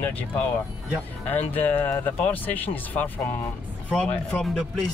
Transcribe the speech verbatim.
energy power. Yeah. And uh, the power station is far from from where? from the place